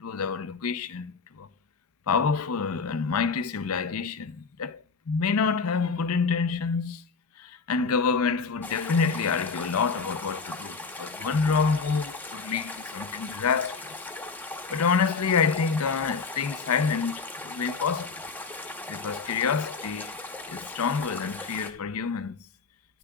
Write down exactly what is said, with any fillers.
towards our location, to a powerful and mighty civilization that may not have good intentions. And governments would definitely argue a lot about what to do, because one wrong move could lead to something disastrous. But honestly, I think uh, staying silent would be impossible, because curiosity is stronger than fear for humans.